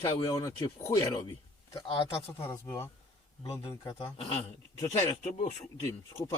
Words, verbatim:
cały, ona cię w chuja robi. A ta co teraz była? Blondynka ta? Aha, to teraz, to było z tym, z